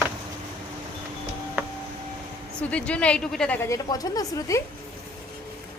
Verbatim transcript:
শ্রুতির জন্য এই টুপিটা দেখা যায়, এটা পছন্দ শ্রুতি?